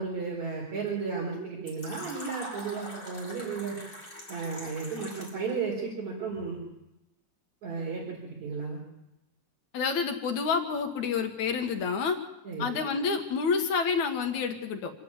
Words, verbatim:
ஒரு வே பேருந்துல அமர்ந்துக்கிட்டீங்களா? இல்ல பொதுவா வந்து நீங்க அ இது மட்டும் பயண சீட்டு மட்டும் அ ஏற்படுத்திக்கிட்டீங்களா? அதாவது இது பொதுவா போகக்கூடிய ஒரு பேருந்து தான். அத சரி. வந்து முழுசாவே நாங்க வந்து எடுத்துக்கிட்டோம்.